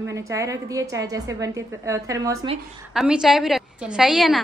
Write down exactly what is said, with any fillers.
मैंने चाय रख दी है, चाय जैसे बनती है थर्मोस में, अम्मी चाय भी रख, सही है ना।